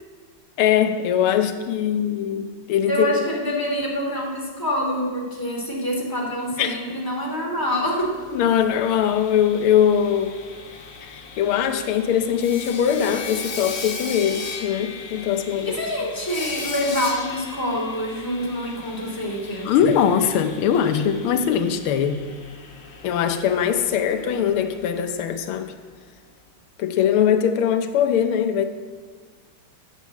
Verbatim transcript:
É, eu acho que ele Eu acho que ele tem. deveria procurar um psicólogo, porque seguir esse padrão sempre não é normal. Não, é normal. Eu, eu, eu acho que é interessante a gente abordar esse tópico com ele, né? No próximo E se a momento. gente levar um psicólogo junto num encontro fake? Hum, Nossa, eu acho uma excelente ideia. Eu acho que é mais certo ainda que vai dar certo, sabe? Porque ele não vai ter pra onde correr, né? Ele vai